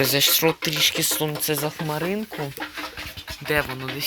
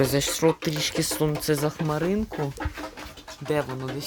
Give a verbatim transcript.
Зайшло трішки сонце за хмаринку. Де воно? Десь